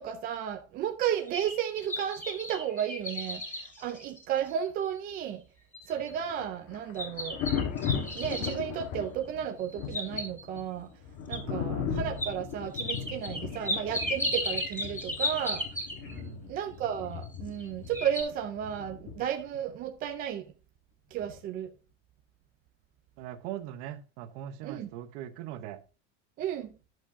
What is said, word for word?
とかさ、もう一回冷静に俯瞰してみた方がいいよね。あの一回本当にそれがなんだろうね、自分にとってお得なのかお得じゃないのか、なんか花からさ決めつけないでさ、まあ、やってみてから決めるとか、なんか、うん、ちょっとレオさんはだいぶもったいない気はする。だから今度ね、まあ、今週末東京行くので、うん、うん